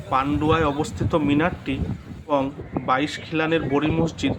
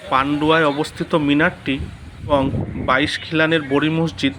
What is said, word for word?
পান্ডুয়ায় অবস্থিত মিনারটি এবং বাইশ খিলানের বড়ি মসজিদ